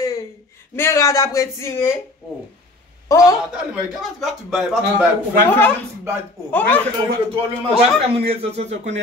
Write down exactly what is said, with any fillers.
Mais rad a retiré. Oh. Oh. Attends, mais comment tu vas tout bailler, va tout bailler. On va faire mon réseau social.